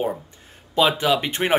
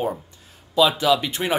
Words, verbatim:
for him. But uh, between